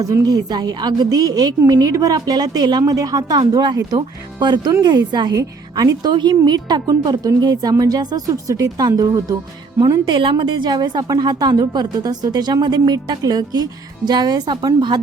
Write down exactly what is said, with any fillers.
भाजून घ्यायचा आहे. अगदी एक मिनिटभर आपल्याला तेलामध्ये हा तांदूळ आहे तो परतून घ्यायचा आहे आणि तोही मीठ टाकून परतून घ्यायचा, म्हणजे असा सुटसुटीत तांदूळ होतो. म्हणून तेलामध्ये ज्यावेळेस आपण हा तांदूळ परतत असतो त्याच्यामध्ये मीठ टाकलं की ज्यावेळेस आपण भात